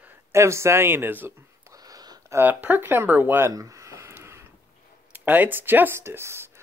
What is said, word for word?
of Zionism. Uh, perk number one, uh, it's justice.